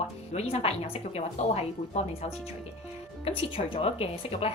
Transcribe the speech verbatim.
如果醫生發現有息肉嘅話，都係會幫你手切除嘅。咁切除咗嘅息肉咧，